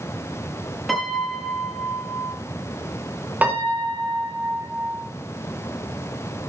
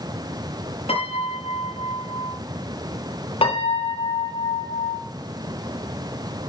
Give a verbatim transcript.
(no speech)